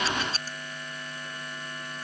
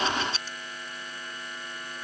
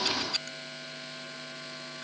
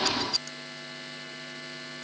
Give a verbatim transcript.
(no speech)